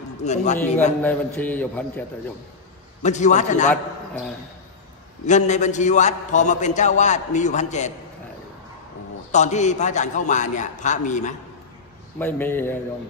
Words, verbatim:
เงินวัดมีเงินในบัญชีอยู่พันเจ็ดโยมบัญชีวัดนะเงินในบัญชีวัดพอมาเป็นเจ้าวาดมีอยู่พันเจ็ดตอนที่พระอาจารย์เข้ามาเนี่ยพระมีไหมไม่มีโยม